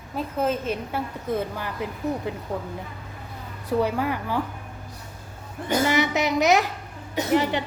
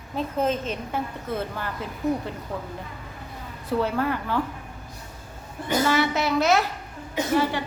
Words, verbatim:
ไม่เคยเห็นตั้งแต่เกิดมาเป็นผู้เป็นคนเลยสวยมากเนาะนาแต่งเด้ยายจะ